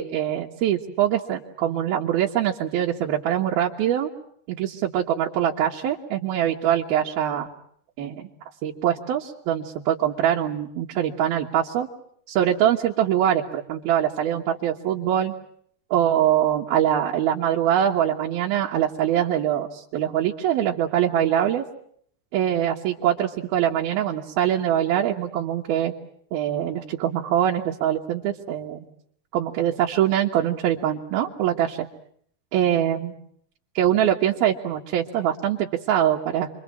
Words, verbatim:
Eh, sí, supongo que es eh, como la hamburguesa en el sentido de que se prepara muy rápido, incluso se puede comer por la calle. Es muy habitual que haya eh, así puestos donde se puede comprar un, un choripán al paso, sobre todo en ciertos lugares, por ejemplo, a la salida de un partido de fútbol o a la- en las madrugadas o a la mañana a las salidas de los, de los boliches, de los locales bailables. Eh, así cuatro o cinco de la mañana cuando salen de bailar es muy común que eh, los chicos más jóvenes, los adolescentes, eh, como que desayunan con un choripán, ¿no? Por la calle. Eh, que uno lo piensa y es como, che, esto es bastante pesado para,